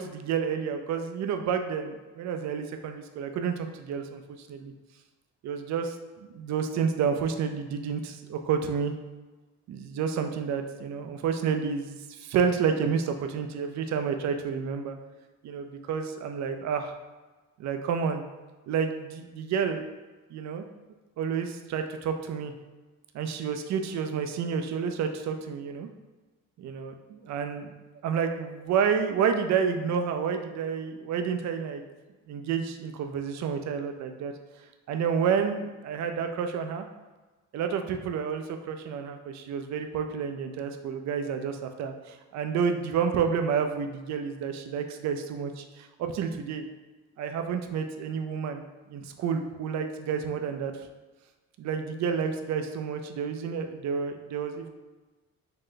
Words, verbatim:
the girl earlier because you know back then when I was in early secondary school, I couldn't talk to girls. Unfortunately, it was just those things that unfortunately didn't occur to me. It's just something that you know, unfortunately, is felt like a missed opportunity every time I try to remember. You know, because I'm like, ah, like come on, like the, the girl, you know, always tried to talk to me, and she was cute. She was my senior. She always tried to talk to me. You know, you know, and I'm like, why, why did I ignore her? Why did I, why didn't I like engage in conversation with her a lot like that? And then when I had that crush on her, a lot of people were also crushing on her because she was very popular in the entire school. Guys are just after her. And though the one problem I have with the girl is that she likes guys too much. Up till today, I haven't met any woman in school who likes guys more than that. Like the girl likes guys too much. There was, in a, there, were, there was